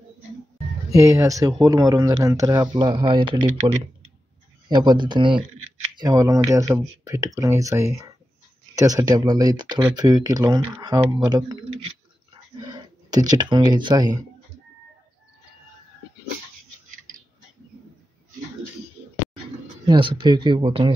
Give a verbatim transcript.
हे असे होल मारून झाल्यानंतर आपला हा एल ई डी बल्ब या पद्धतीने या वॉलमध्ये असं फिट करून घ्यायचा आहे। त्यासाठी आपल्याला इथे थोडं फेविक्विक लावून हा बल्ब ते चिटकवून घ्यायचा आहे। असं फेविक्विक ओतून